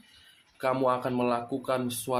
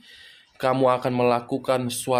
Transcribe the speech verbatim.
Kamu akan melakukan suatu